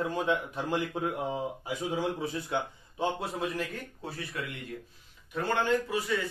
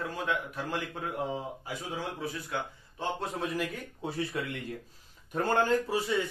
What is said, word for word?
Thermal isothermal process का, तो आपको समझने की कोशिश कर लीजिए। Thermodynamic process